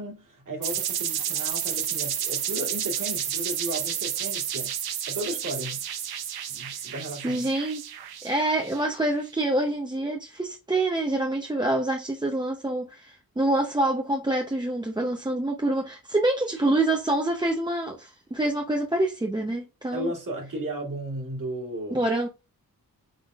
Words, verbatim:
aí volta pra aquele canal, sabe assim, é, é tudo em sequência, tudo viu algo em sequência, é toda a história da relação. Gente, é umas coisas que hoje em dia é difícil ter, né? Geralmente os artistas lançam, não lançam o álbum completo junto, vai lançando uma por uma. Se bem que, tipo, Luísa Sonza fez uma, fez uma coisa parecida, né? Então... Ela lançou aquele álbum do... Moran.